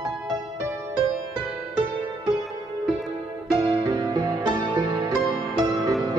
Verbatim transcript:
(no speech)